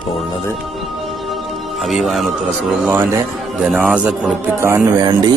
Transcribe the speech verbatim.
ഉള്ളത് ഹബീബായ മുത്ത് റസൂലുള്ളാഹിന്റെ ജനാസ കുളിപ്പിക്കാൻ വേണ്ടി